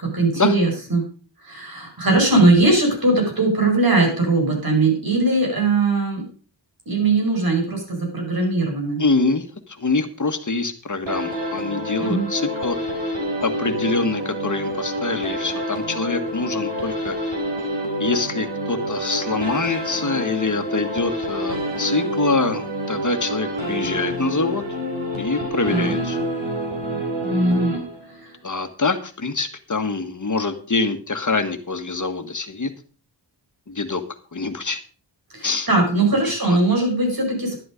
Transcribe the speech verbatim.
Как Да. интересно. Хорошо, но есть же кто-то, кто управляет роботами или, э, ими не нужно, они просто запрограммированы? Нет, у них просто есть программа. Они делают Мгм. цикл определенный, который им поставили, и все. Там человек нужен только если кто-то сломается или отойдет э, от цикла, тогда человек приезжает на завод и проверяет. Мгм. Мгм. А так, в принципе, там может где-нибудь охранник возле завода сидит, дедок какой-нибудь. Так, ну хорошо, но может быть все таки